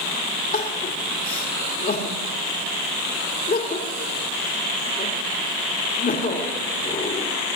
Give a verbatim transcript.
No.